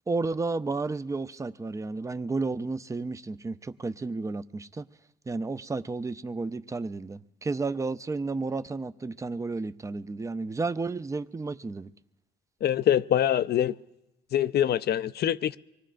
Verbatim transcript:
Orada da bariz bir offside var yani. Ben gol olduğunu sevinmiştim çünkü çok kaliteli bir gol atmıştı. Yani offside olduğu için o gol de iptal edildi. Keza Galatasaray'ın da Morata'nın attığı bir tane gol öyle iptal edildi. Yani güzel gol, zevkli bir maç izledik. Evet evet bayağı zev- zevkli bir maç yani. Sürekli